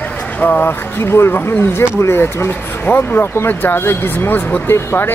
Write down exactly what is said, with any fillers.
কি বলবো, আমি নিজে ভুলে যাচ্ছি, মানে সব রকমের যা যা গিজমোস হতে পারে